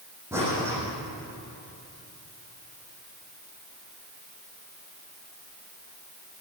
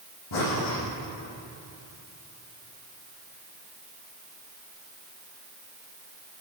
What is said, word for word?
(no speech)